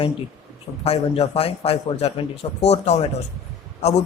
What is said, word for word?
twenty. So five one ja five, five four ja twenty. So four tomatoes. Abu